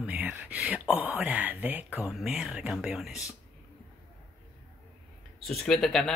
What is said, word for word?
Comer. Hora de comer, campeones. Suscríbete al canal.